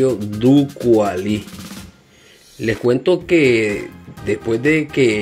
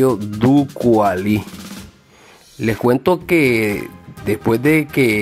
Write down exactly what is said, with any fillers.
Duco Ali. Les cuento que después de que